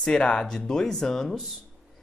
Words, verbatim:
será de dois anos